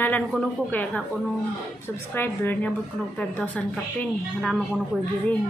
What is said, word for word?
Nalan ko no ko kaya ka ko no subscriber niya but ko no five thousand kapin. Harama ko no ko giring.